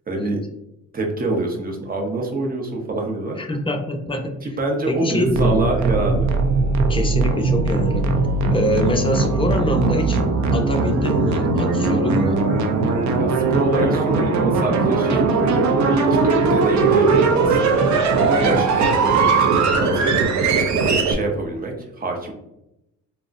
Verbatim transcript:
Hani bir Evet. tepki alıyorsun, diyorsun, "Abi nasıl oynuyorsun?" falan diyorlar. Ki bence o bile Peki sağlığa yararlı. Kesinlikle çok yararlı. Eee, mesela spor anlamında hiç ata bindin mi? At sürdün mü? Ya, spor olarak sürmedim ama sadece şey, böyle ilk deneyimlerimden aslında onu gerçekten çok hoşuma gitti. Atı şey yapabilmek, hâkim